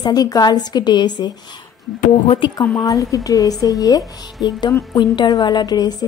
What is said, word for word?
साली गर्ल्स की ड्रेस है, बहुत ही कमाल की ड्रेस है ये, एकदम विंटर वाला ड्रेस है।